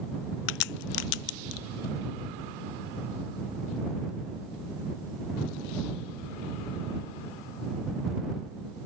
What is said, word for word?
(no speech)